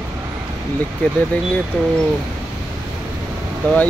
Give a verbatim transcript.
लिख के दे देंगे तो दवाई